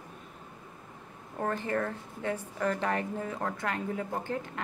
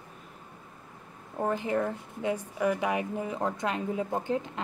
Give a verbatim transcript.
Over here there's a diagonal or triangular pocket,